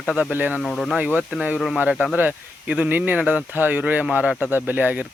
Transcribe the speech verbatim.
ಮಾರಾಟದ ಬೆಲೆಯನ್ನು ನೋಡೋಣ. ಇವತ್ತಿನ ಈರುಳ್ಳಿ ಮಾರಾಟ ಅಂದರೆ ಇದು ನಿನ್ನೆ ನಡೆದಂತಹ ಈರುಳ್ಳಿ ಮಾರಾಟದ ಬೆಲೆ ಆಗಿರುತ್ತೆ.